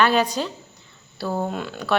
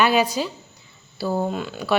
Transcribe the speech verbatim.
গেছে। তো